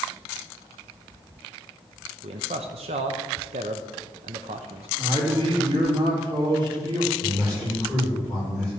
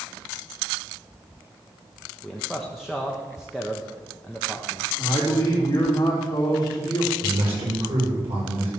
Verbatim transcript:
We entrust the shaft, scarab, and the parchment. I believe you're not called to deal. Unless you prove upon this